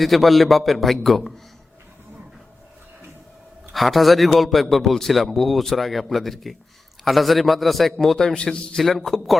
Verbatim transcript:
দিতে পারলে বাপের ভাগ্য। হাটহাজারীর গল্প একবার বলছিলাম বহু বছর আগে আপনাদেরকে। হাটহাজারী মাদ্রাসা এক মোতায়েম ছিলেন খুব